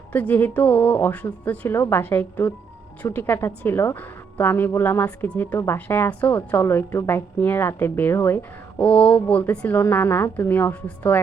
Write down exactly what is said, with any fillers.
তো যেহেতু ও অসুস্থ ছিল, বাসায় একটু ছুটি কাটাচ্ছিল, তো আমি বললাম আজকে যেহেতু বাসায় আসো চলো একটু বাইক নিয়ে রাতে বের হই। ও বলতেছিল না না তুমি অসুস্থ